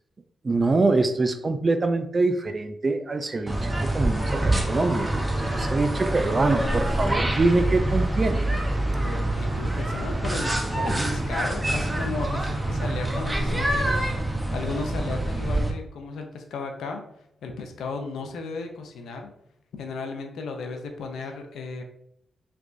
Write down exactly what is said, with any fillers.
No, esto es completamente diferente al ceviche que comemos acá en Colombia. Esto es ceviche peruano. Por favor, dime qué contiene. Pues híjole, como pescado, casi no, no se alertan. Algunos se alertan igual de cómo es el pescado acá. El pescado no se debe de cocinar. Generalmente lo debes de poner eh,